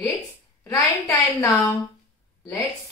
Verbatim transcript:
It's rhyme time now. Let's